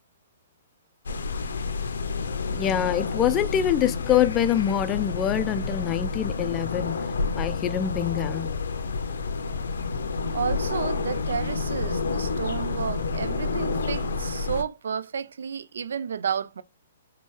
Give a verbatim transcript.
Yeah, it wasn't even discovered by the modern world until nineteen eleven by Hiram Bingham. Also, the terraces, the stonework, everything fits so perfectly even without more.